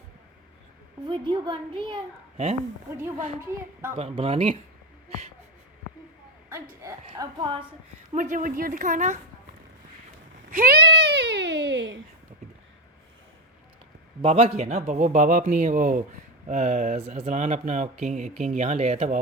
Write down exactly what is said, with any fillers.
Video ਬਣ ਰਹੀ ਹੈ ਹੈ ਵੀਡੀਓ ਬਣ ਰਹੀ ਹੈ बनानी है पास मुझे वीडियो दिखाना है बाबा की है ना वो बाबा अपनी वो अजलान अपना किंग किंग यहाँ ले आया था।